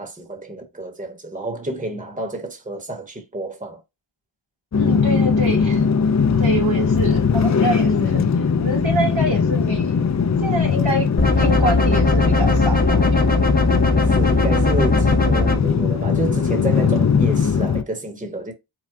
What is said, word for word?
他喜欢听的歌这样子，然后就可以拿到这个车上去播放。嗯，对对对，对我也是，我们学校也是，可是现在应该也是没，现在应该听关的也是比较少，是应该是差不多吧。就是之前在那种夜市啊，每个星期都就